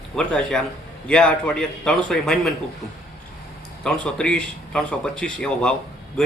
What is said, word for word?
વર્તા છે. આમ ગયા અઠવાડિયે ત્રણસો એ માઇન માઇન ફૂટતું, ત્રણસો ત્રીસ ત્રણસો પચીસ એવો ભાવ